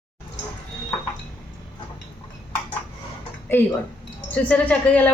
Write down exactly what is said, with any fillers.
ఇదిగోండి చూసారా చక్కగా ఎలా